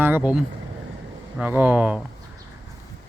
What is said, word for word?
ครับผมแล้วก็